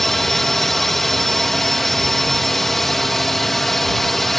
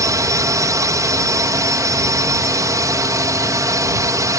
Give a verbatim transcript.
(no speech)